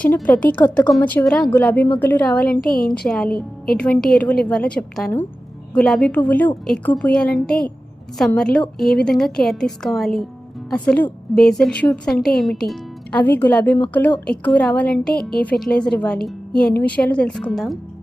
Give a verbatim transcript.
చిన్న ప్రతి కొత్త కొమ్మ చివర గులాబీ మొగ్గలు రావాలంటే ఏం చేయాలి, ఎటువంటి ఎరువులు ఇవ్వాలో చెప్తాను. గులాబీ పువ్వులు ఎక్కువ పూయాలంటే సమ్మర్లో ఏ విధంగా కేర్ తీసుకోవాలి, అసలు బేజల్ షూట్స్ అంటే ఏమిటి, అవి గులాబీ మొక్కలో ఎక్కువ రావాలంటే ఏ ఫెర్టిలైజర్ ఇవ్వాలి, ఈ అన్ని విషయాలు తెలుసుకుందాం.